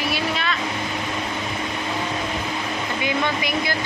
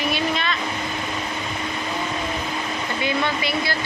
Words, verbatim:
Tingin nga. Sabihin mo, thank you.